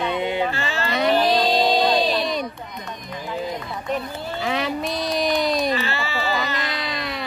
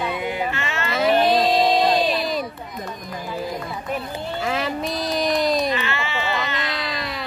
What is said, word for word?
Amin. Amin. Tepuk tangan.